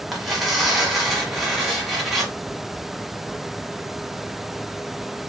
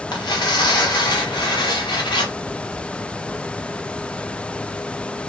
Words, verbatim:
(no speech)